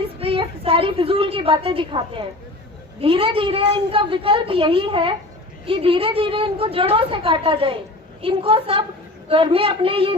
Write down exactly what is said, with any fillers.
इस पे ये सारी फिजूल की बातें दिखाते हैं। धीरे धीरे इनका विकल्प यही है कि धीरे धीरे इनको जड़ों से काटा जाए, इनको सब घर में अपने ये